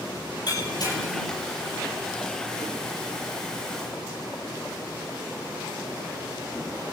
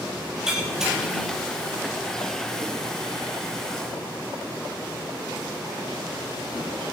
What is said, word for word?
(no speech)